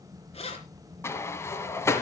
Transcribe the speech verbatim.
(no speech)